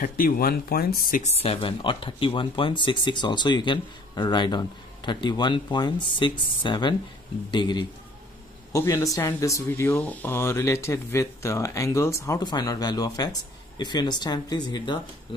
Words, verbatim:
thirty-one point six seven or thirty-one point six six also you can write on thirty-one point six seven degree. Hope you understand this video uh, related with uh, angles, how to find out value of x. If you understand, please hit the